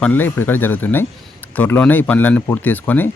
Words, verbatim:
పనులు ఇప్పుడు ఇక్కడ జరుగుతున్నాయి. త్వరలోనే ఈ పనులన్నీ పూర్తి చేసుకొని